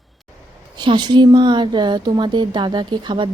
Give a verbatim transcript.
শাশুড়ি মা আর তোমাদের দাদাকে খাবার